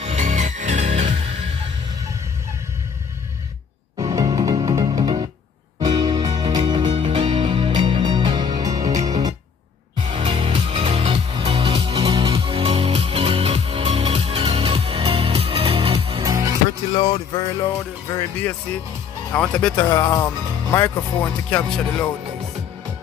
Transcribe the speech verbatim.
Pretty loud, very loud, very bassy. I want a better um, microphone to capture the loudness.